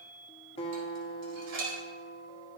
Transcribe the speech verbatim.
(no speech)